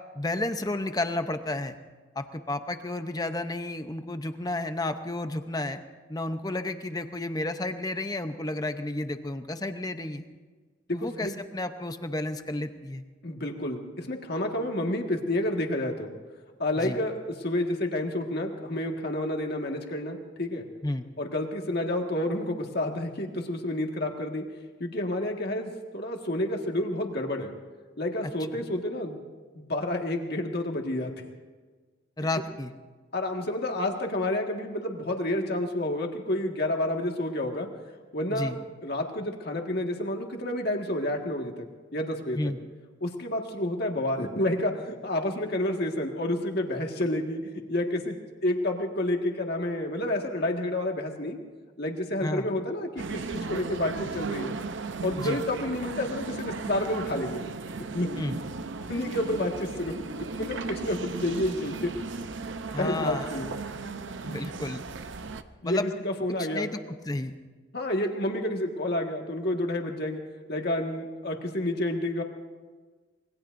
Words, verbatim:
Balance role निकालना पड़ता है। आपके पापा की ओर भी ज़्यादा नहीं उनको झुकना है, ना आपकी ओर झुकना है, ना उनको लगे कि देखो ये मेरा साइड ले रही है, उनको लग रहा है कि नहीं ये देखो उनका साइड ले रही है। तो देखो वो कैसे इसमें अपने आप को उसमें बैलेंस कर लेती है? बिल्कुल, इसमें खाना-खाना मम्मी ही पिसती हैं अगर देखा जाए तो। अ, जी। लाइक सुबह जैसे टाइम से उठना, हमें खाना-वाना देना, मैनेज करना, ठीक है? हुँ। और गलती से ना जाओ तो और उनको गुस्सा आता है कि एक तो सुबह-सुबह नींद खराब कर दी। क्योंकि हमारे यहाँ क्या है, थोड़ा सोने का शेड्यूल बहुत गड़बड़ है। लाइक अ, अच्छा, सोते-सोते ना बारह, एक, डेढ़, दो तो बज ही जाते हैं। तो रात की। आराम से मतलब आज तक हमारे यहाँ कभी मतलब बहुत रेयर चांस हुआ होगा कि कोई ग्यारह बारह बजे सो गया होगा। वरना जी। रात को जब खाना-पीना जैसे मान लो कितना भी टाइम से हो जाए आठ नौ बजे तक या दस बजे हुँ। तक, उसके बाद शुरू होता है बवाल। लाइक आपस में कन्वर्सेशन और उसी पे बहस चलेगी या किसी एक टॉपिक को लेके क्या नाम है, मतलब ऐसा लड़ाई झगड़ा वाला बहस नहीं। लाइक जैसे हर घर हाँ। में होता है ना कि बीच-बीच थोड़ी सी बातचीत चल रही है और जी। कोई टॉपिक नहीं मिलता ऐसा किसी रिश्तेदार को उठा लेंगे। हुँ। इन्हीं के ऊपर बातचीत शुरू, मतलब कुछ ना कुछ यही चलते हाँ, बिल्कुल। ये मतलब किसी का फ़ोन आ कुछ गया। नहीं तो कुछ सही। हाँ, ये मम्मी का किसी का कॉल आ गया तो उनको दो ढाई बज जाएँगे। लाइक अ अ, किसी नीचे आंटी का